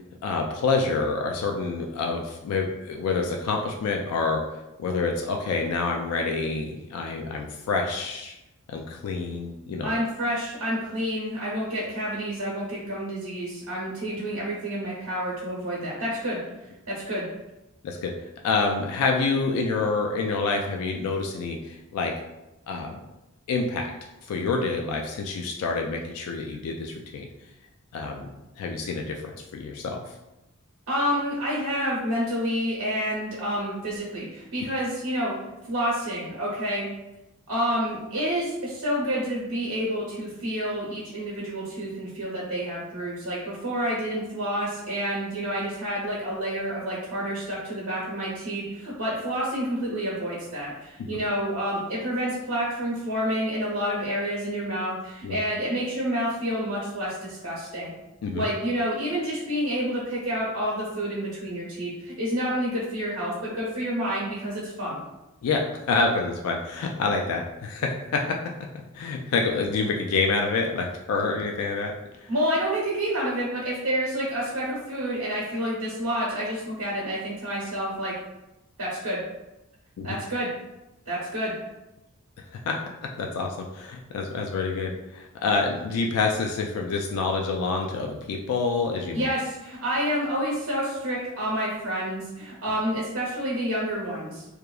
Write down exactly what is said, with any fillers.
uh, pleasure or certain of maybe whether it's accomplishment or whether it's okay, now I'm ready, I'm I'm fresh, I'm clean, you know. I'm fresh, I'm clean, I won't get cavities, I won't get gum disease. I'm t doing everything in my power to avoid that. That's good. That's good. That's good. Um, have you in your in your life have you noticed any like um, impact for your daily life since you started making sure that you did this routine? Um, have you seen a difference for yourself? Um, I have mentally and um physically because you know flossing, okay, um, it is so good to be able to feel each individual tooth and feel that they have grooves. Like before, I didn't floss, and you know I just had like a layer of like tartar stuck to the back of my teeth. But flossing completely avoids that. You Mhm. know, um, it prevents plaque from forming in a lot of areas in your mouth, Yeah. and it makes your mouth feel much less disgusting. Mhm. Like, you know, even just being able to pick out all the food in between your teeth is not only good for your health, but good for your mind because it's fun. Yeah, but it's fun. I like that. Like, uh, do you make a game out of it, like, or anything like that? Well, I don't make a game out of it, but if there's like a speck of food and I feel like this lot, I just look at it and I think to myself, like, that's good. That's Mhm. good. That's good. That's awesome. That's that's very good. Uh, do you pass this infor this knowledge along to other people as you Yes, I am always so strict on my friends, um, especially the younger ones.